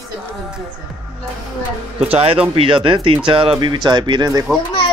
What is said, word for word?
तो चाय तो हम पी जाते हैं, तीन चार अभी भी चाय पी रहे हैं देखो।